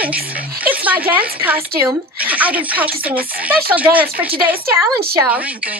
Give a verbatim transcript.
Thanks. It's my dance costume. I've been practicing a special dance for today's talent show.